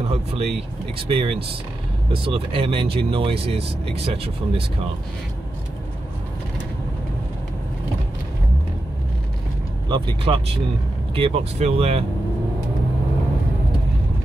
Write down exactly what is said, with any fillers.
and hopefully experience the sort of M engine noises, et cetera from this car. Lovely clutch and gearbox feel there.